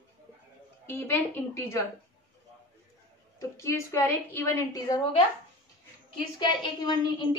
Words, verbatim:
Even integer, तो Q square एक even integer हो गया। क्यू स्क्वायर एक इवन इंटीजर